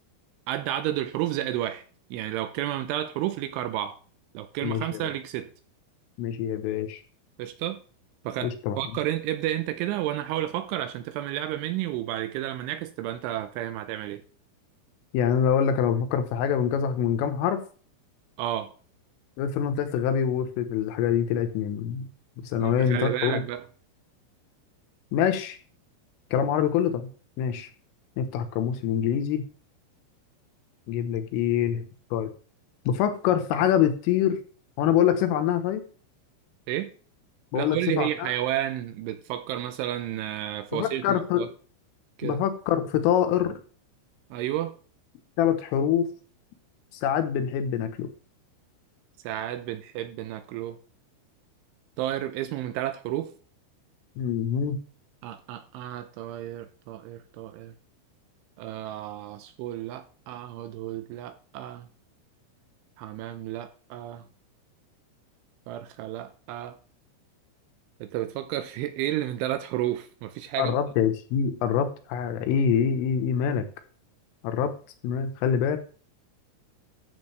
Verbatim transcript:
قد عدد الحروف زائد واحد. يعني لو الكلمة من ثلاث حروف ليك أربعة، لو الكلمة ماشي خمسة ليك ست. ماشي يا باشا. قشطة. ففكر انت، ابدأ انت كده وانا هحاول افكر عشان تفهم اللعبة مني، وبعد كده لما نعكس تبقى انت فاهم هتعمل ايه. يعني انا اقول لك انا بفكر في حاجه من كذا من كام حرف، اه بس انا طلعت غبي وفي الحاجه دي طلعت من ما انت ثانويا من خلي ثلاث بالك حروف. بقى. ماشي. كلام عربي كله. طب ماشي، نفتح القاموس الانجليزي نجيب لك ايه. طيب بفكر في حاجه بتطير، وانا بقول لك صفه عنها. طيب ايه؟ لا بقول لك قول لي صفه هي عنها. حيوان، بتفكر مثلا آه، في وسيلة بفكر في مواصلات كده. بفكر في طائر ايوه. ثلاث حروف، ساعات بنحب ناكله. ساعات بنحب ناكله. طائر اسمه من ثلاث حروف. مهم. آه آه آه طائر طائر طائر. آه عصفور لا، آه هدهد لا، آه حمام لا، آه فرخة لا. آه. انت بتفكر في ايه اللي من ثلاث حروف؟ مفيش حاجة قربت خالص. يا سيدي، قربت. آه، ايه ايه ايه ايه مالك؟ قربت مالك، خلي بالك.